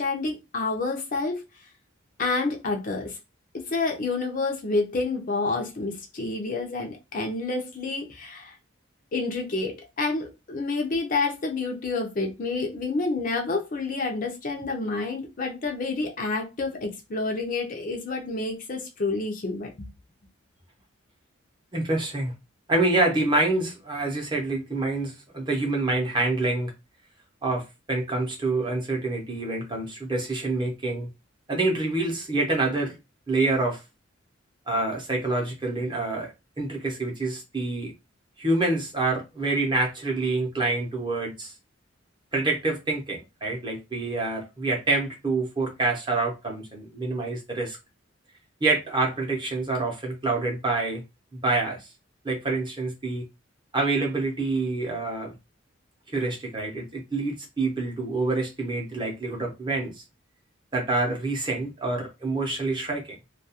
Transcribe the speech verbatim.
understanding ourselves and others. It's a universe within, vast, mysterious, and endlessly intricate. And maybe that's the beauty of it. May, we may never fully understand the mind, but the very act of exploring it is what makes us truly human. Interesting. I mean, yeah, the minds, as you said, like the minds, the human mind handling of when it comes to uncertainty, when it comes to decision making. I think it reveals yet another layer of uh, psychological uh, intricacy, which is the humans are very naturally inclined towards predictive thinking, right? Like we are, we attempt to forecast our outcomes and minimize the risk. Yet our predictions are often clouded by bias. Like for instance, the availability uh, heuristic, right? It, it leads people to overestimate the likelihood of events that are recent or emotionally striking.